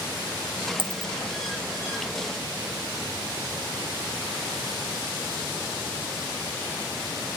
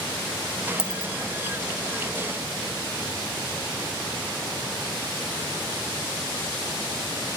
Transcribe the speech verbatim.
(no speech)